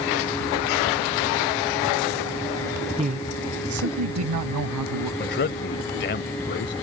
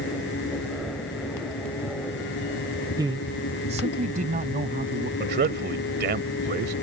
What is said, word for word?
He simply did not know how to work. A dreadfully damp place.